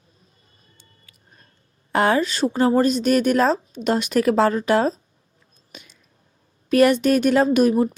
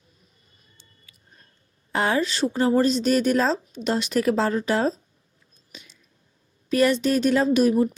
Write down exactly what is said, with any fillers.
আর শুকনো মরিচ দিয়ে দিলাম দশ থেকে বারোটা, পেঁয়াজ দিয়ে দিলাম দুই মুঠ